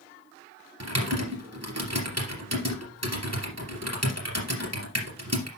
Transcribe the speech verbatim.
(no speech)